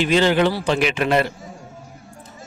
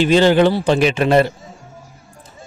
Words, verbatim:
வீரர்களும் பங்கேற்றனர்.